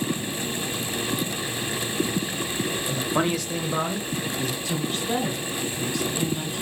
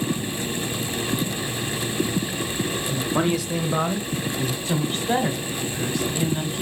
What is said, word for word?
The funniest thing about it is so much better.